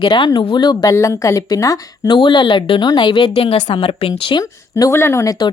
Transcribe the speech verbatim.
దగ్గర నువ్వులు బెల్లం కలిపిన నువ్వుల లడ్డును నైవేద్యంగా సమర్పించి నువ్వుల నూనెతో